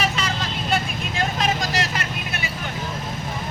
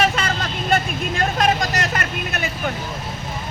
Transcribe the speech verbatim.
Sir మాకు ఇల్లు వచ్చి గిన్నె ఎవరు సరే కొత్తగా సార్ వీలుగా తెచ్చుకోండి.